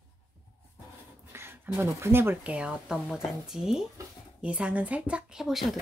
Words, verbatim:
한번 오픈해 볼게요. 어떤 모자인지 예상은 살짝 해보셔도